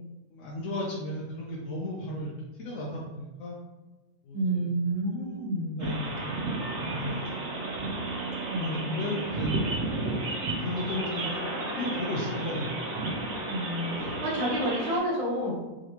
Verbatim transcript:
안 좋아지면은 그런 게 너무 바로 이렇게 티가 나다 보니까 뭐 이제 음. 부모님이나 이렇게 좀 오래 이렇게 그분들한테 좀 피해 보고 있습니다. 음. 아니 자기 만약 상황에서